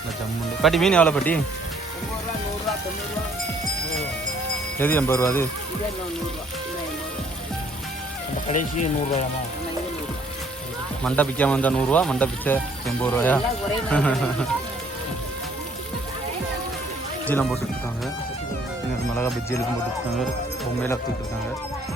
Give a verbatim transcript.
ஜம்முண்டு. பாட்டி மீன் எவ்வளோ பாட்டி? எது எண்பது ரூபா? அது கடைசி நூறுரூவாமா? மண்டை பிக்காமல் இருந்தால் நூறுரூவா, மண்டை பிச்சை எண்பது ரூபாயா? பஜ்ஜிலாம் போட்டுருக்காங்க, மிளகா பஜ்ஜி எல்லாம் போட்டுருக்காங்க, பொம்மையெல்லாம் தூக்கிருக்காங்க.